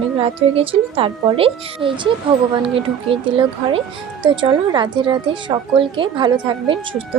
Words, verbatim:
রাত হয়ে গেছিলো। তারপরে এই যে ভগবানকে ঢুকিয়ে দিল ঘরে। তো চলো, রাধে রাধে সকলকে, ভালো থাকবেন, সুস্থ